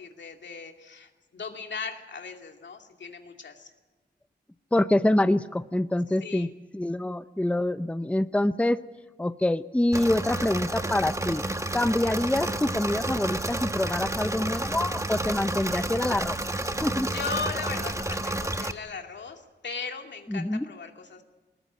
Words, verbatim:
de, de dominar a veces, ¿no? Si tiene muchas. Porque es el marisco, entonces sí, Sí. sí lo sí lo domi entonces, okey. Y otra pregunta para ti, ¿cambiarías tu comida favorita si probaras algo nuevo o te mantendrías fiel al arroz? Yo la verdad me mantengo fiel al arroz, pero me encanta Ujú. probar cosas